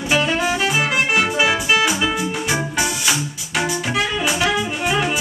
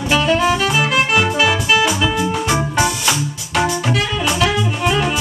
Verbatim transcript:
(no speech)